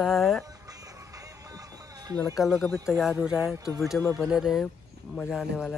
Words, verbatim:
लड़का लोग अभी तैयार हो रहा है, तो वीडियो में बने रहें, मज़ा आने वाला है।